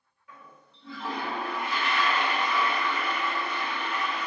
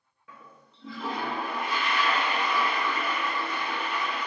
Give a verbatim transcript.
(no speech)